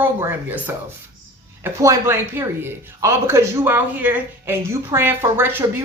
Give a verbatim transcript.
program yourself. And point blank period. All because you out here and you praying for retribution.